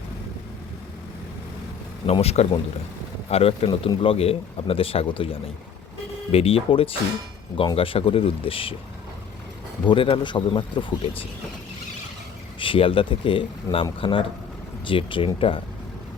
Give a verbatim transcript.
নমস্কার বন্ধুরা, আরও একটা নতুন ব্লগে আপনাদের স্বাগত জানাই। বেরিয়ে পড়েছি গঙ্গাসাগরের উদ্দেশ্যে। ভোরের আলো সবেমাত্র ফুটেছে। শিয়ালদা থেকে নামখানার যে ট্রেনটা